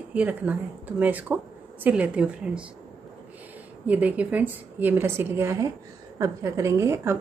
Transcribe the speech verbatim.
ये रखना है। तो मैं इसको सिल लेती हूँ फ्रेंड्स। ये देखिए फ्रेंड्स, ये मेरा सिल गया है। अब क्या करेंगे, अब